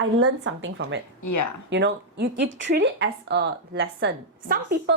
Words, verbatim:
I learned something from it. Yeah. You know, you, you treat it as a lesson. Some yes. people